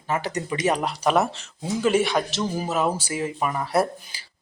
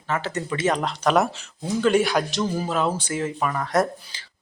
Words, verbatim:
நாட்டத்தின்படி அல்லாஹ் தஆலா உங்களை ஹஜ்ஜும் உம்ராவும் செய்ய வைப்பானாக.